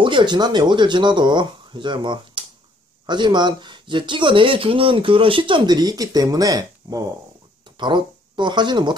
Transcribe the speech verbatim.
오 개월 지났네. 오 개월 지나도 이제 뭐 하지만 이제 찍어내주는 그런 시점들이 있기 때문에 뭐 바로 또 하지는 못